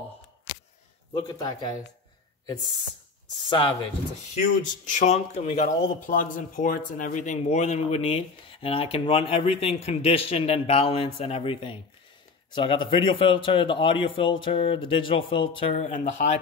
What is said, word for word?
Look at that, guys. It's savage. It's a huge chunk, and we got all the plugs and ports and everything, more than we would need. And I can run everything conditioned and balanced and everything. So I got the video filter, the audio filter, the digital filter, and the high